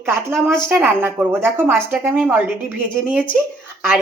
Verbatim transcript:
কাতলা মাছটা রান্না করব। দেখো মাছটাকে আমি অলরেডি ভেজে নিয়েছি আর